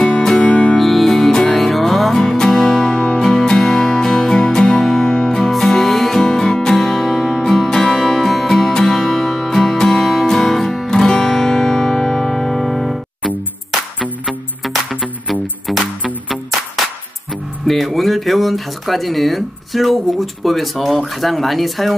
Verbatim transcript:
E minor, C, 네, 오늘 배운 다섯 가지는 슬로우 고급 주법에서 가장 많이 사용